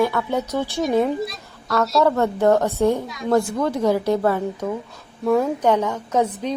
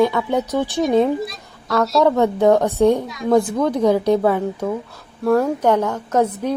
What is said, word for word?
आपल्या चोचीने आकारबद्ध असे मजबूत घरटे बांधतो, म्हणून त्याला कसबी